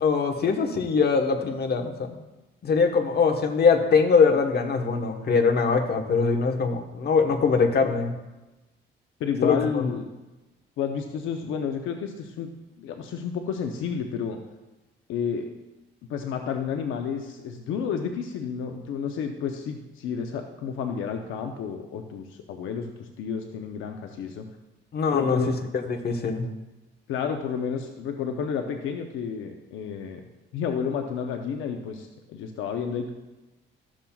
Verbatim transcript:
O si es así, ya la primera, o sea, sería como, oh, si un día tengo de verdad ganas, bueno, criaré una vaca, pero si no es como, no, no comeré carne, Pero solo como, igual, tú has visto esos, bueno, yo creo que esto es un, digamos, es un poco sensible, pero eh, pues matar un animal es, es duro, es difícil, ¿no? Tú no sé, pues si, si eres a- como familiar al campo o tus abuelos o tus tíos tienen granjas y eso, no, pero por no, sí lo, sé que es difícil. claro, por lo menos recuerdo cuando era pequeño que eh, mi abuelo mató una gallina y pues yo estaba viendo ahí